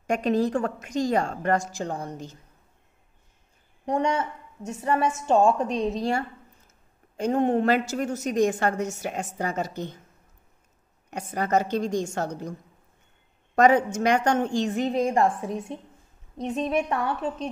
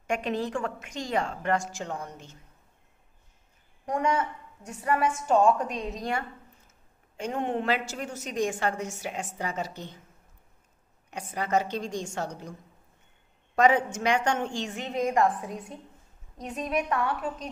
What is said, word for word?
Technique ਵੱਖਰੀ ਆ brush ਚਲਾਉਣ ਦੀ। ਹੁਣ ਜਿਸ ਤਰ੍ਹਾਂ ਮੈਂ ਸਟੋਕ ਦੇ ਰਹੀ ਹਾਂ, ਇਹਨੂੰ ਮੂਵਮੈਂਟ 'ਚ ਵੀ ਤੁਸੀਂ ਦੇ ਸਕਦੇ, ਜਿਸ ਤਰ੍ਹਾਂ ਇਸ ਤਰ੍ਹਾਂ ਕਰਕੇ, ਇਸ ਤਰ੍ਹਾਂ ਕਰਕੇ ਵੀ ਦੇ ਸਕਦੇ ਹੋ। ਪਰ ਮੈਂ ਤੁਹਾਨੂੰ ਈਜ਼ੀ ਵੇ ਦੱਸ ਰਹੀ ਸੀ। ਈਜ਼ੀ ਵੇ ਤਾਂ ਕਿਉਂਕਿ